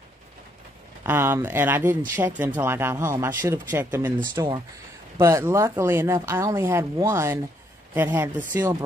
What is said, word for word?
Um, and I didn't check them till I got home. I should have checked them in the store. But luckily enough, I only had one that had the seal